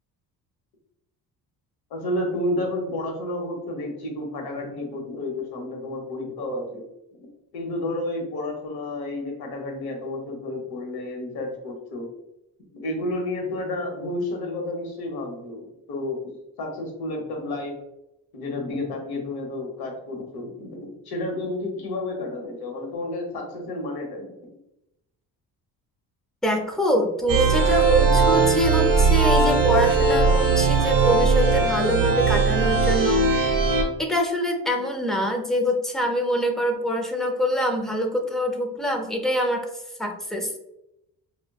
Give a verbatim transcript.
আসলে তুমি তো এখন পড়াশোনা করছো দেখছি, খুব খাটাখাটনি করছো, এই তো সামনে তোমার পরীক্ষাও আছে। কিন্তু ধরো এই পড়াশোনা, এই যে খাটাখাটনি এত বছর ধরে করলে, রিসার্চ করছো, এগুলো নিয়ে তো একটা ভবিষ্যতের কথা নিশ্চয়ই ভাবছো। তো সাকসেসফুল একটা লাইফ যেটার দিকে তাকিয়ে তুমি এত কাজ করছো, সেটা তুমি ঠিক কিভাবে কাটাতে চাও? মানে তোমার কাছে সাকসেসের মানেটা কি? দেখো, তুমি যেটা বলছো যে হচ্ছে এই যে পড়াশোনা করছি যে ভবিষ্যতে ভালোভাবে কাটানোর জন্য, এটা আসলে এমন না যে হচ্ছে আমি মনে করো পড়াশোনা করলাম, ভালো কোথাও ঢুকলাম, এটাই আমার সাকসেস।